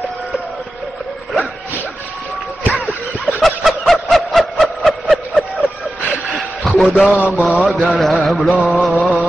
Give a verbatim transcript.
خدا مادرم را